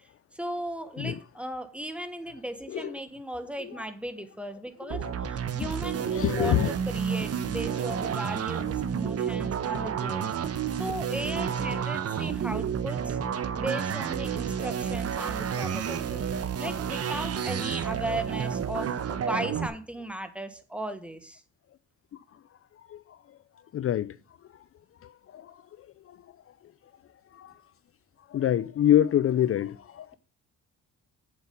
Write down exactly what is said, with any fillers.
So like uh, even in the decision making also it might be differs, because humans choose what to create based on the values, emotions and the goals. So AI generates the outputs based on the instructions and the probability, like without any awareness of why something matters, all this. Right, right. You're totally right.